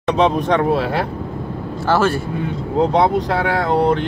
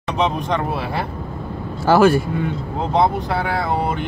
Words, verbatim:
बाबू sir वो है, आहो जी वो बाबू सर है और